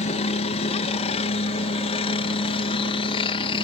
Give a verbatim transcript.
(no speech)